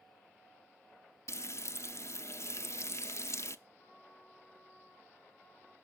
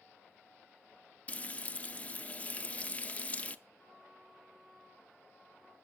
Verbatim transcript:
(no speech)